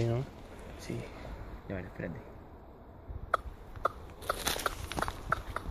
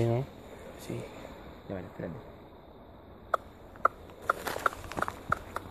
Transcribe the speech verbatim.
¿No? Sí. Ya, bueno, espérate.